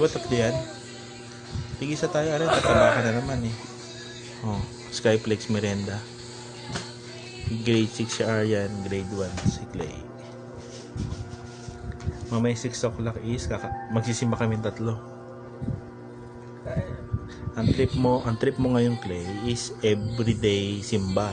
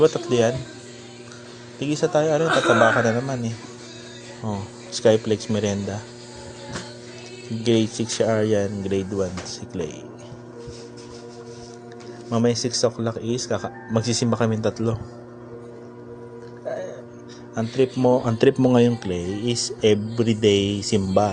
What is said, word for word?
Tatlo yan. Tigisa tayo. Ano, tataba ka na naman eh. Oh, Skyflex Merenda. Grade six si Aryan. Grade one si Clay. Mamaya six o'clock is kaka magsisimba kami tatlo. Ang trip mo, ang trip mo ngayon, Clay, is everyday simba.